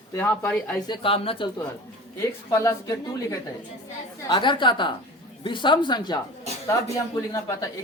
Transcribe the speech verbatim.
तो यहाँ पर ऐसे काम न चलतो है। एक्स प्लस के टू लिखे थे, अगर क्या था विषम संख्या तब भी हमको लिखना पड़ता